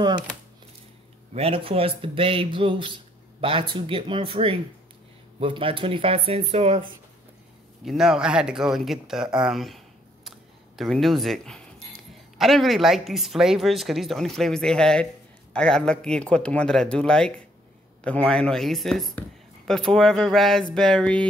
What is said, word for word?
Ran across the Babe Ruth's buy two, get one free with my twenty-five cents off. You know, I had to go and get the, um, the Renewsit. I didn't really like these flavors because these are the only flavors they had. I got lucky and caught the one that I do like, the Hawaiian Oasis. But Forever Raspberry.